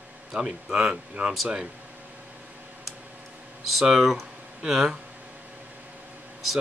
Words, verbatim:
I mean burnt, you know what I'm saying? So, you know,